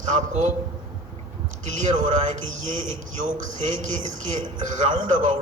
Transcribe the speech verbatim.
आपको क्लियर हो रहा है कि ये एक योग से कि इसके राउंड अबाउट